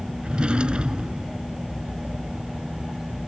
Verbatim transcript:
(no speech)